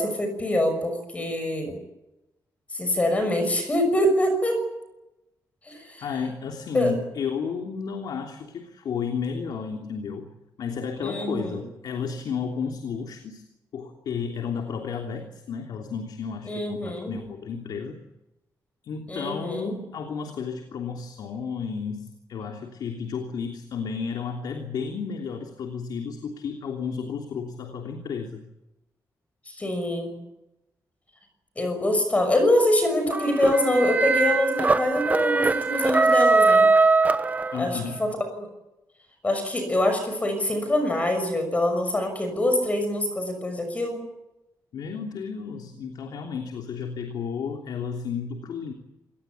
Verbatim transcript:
Esse foi pior, porque, sinceramente... Ai, assim, eu não acho que foi melhor, entendeu? Mas era aquela coisa, elas tinham alguns luxos, porque eram da própria Avex, né? Elas não tinham, acho que, contrato com nenhuma outra empresa. Então, uhum. algumas coisas de promoções, eu acho que videoclipes também eram até bem melhores produzidos do que alguns outros grupos da própria empresa. Sim, eu gostava. Eu não assisti muito clipe delas, não. Eu peguei elas mais nos últimos anos delas, né? Uhum. Acho que faltava. Eu acho que, eu acho que foi em Synchronize. Elas lançaram o quê? Duas, três músicas depois daquilo? Meu Deus! Então, realmente, você já pegou elas indo pro limpo.